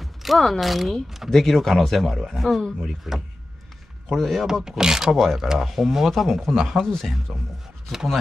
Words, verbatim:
はないできる可能性もあるわな、うん、無理くり。これエアバッグのカバーやからほんまは多分こんなん外せへんと思う。普通こんな